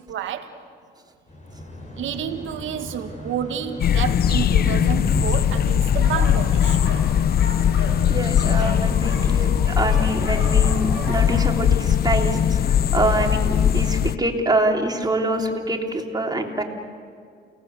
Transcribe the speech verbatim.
squad, leading to his woody depth in two thousand four against the Bangladesh. Yes, uh, when we I mean, when we notice about his styles, uh, I mean, his wicket, uh, his role as wicket keeper and bat-